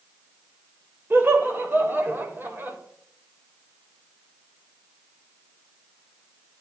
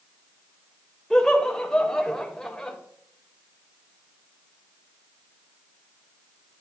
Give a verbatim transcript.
(no speech)